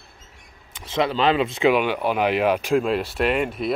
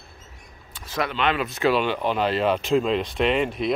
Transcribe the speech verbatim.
So at the moment I've just got on a, on a uh, two metre stand here.